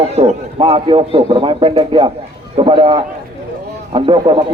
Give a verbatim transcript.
Okto, Maki Okto bermain pendek dia kepada Andoko Maki.